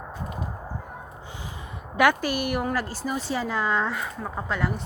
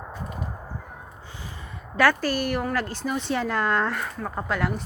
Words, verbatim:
Dati yung nag-snow siya na makapalang